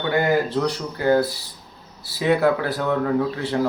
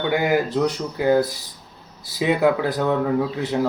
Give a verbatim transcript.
આપણે જોશું કે શેક આપણે સવારનો ન્યુટ્રિશનનો